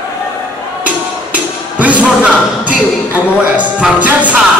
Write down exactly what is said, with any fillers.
Please welcome Team M O S from Jensen.